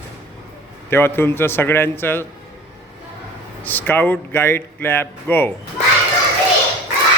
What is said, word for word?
तेव्हा तुमचं सगळ्यांचं स्काउट गाईड क्लॅप गो.